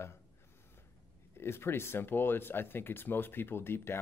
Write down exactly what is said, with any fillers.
is pretty simple. It's I think it's most people deep down